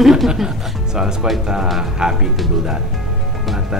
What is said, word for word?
So I was quite uh, happy to do that. But